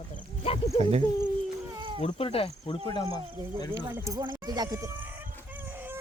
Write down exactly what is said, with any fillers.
ഉടുപ്പിട്ടെ ഉടുപ്പിട്ടാ